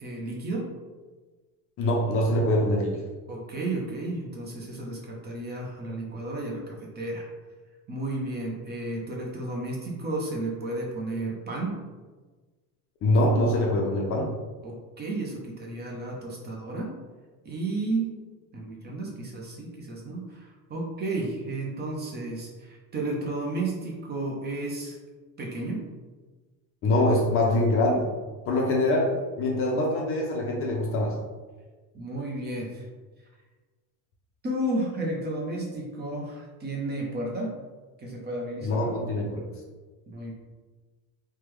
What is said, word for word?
eh, líquido. No, no se le puede poner líquido. Ok, ok, entonces eso descartaría a la licuadora y a la cafetera. Muy bien, eh, ¿tu electrodoméstico se le puede poner pan? No, no se le puede poner pan. Ok, eso quitaría la tostadora. Y el microondas quizás sí, quizás no. Ok, entonces, ¿tu electrodoméstico es pequeño? No, es más bien grande. Por lo general, mientras más grande es, a la gente le gusta más. Muy bien. ¿Tu electrodoméstico tiene puerta que se pueda abrir y No, cerrar? no tiene puertas. Muy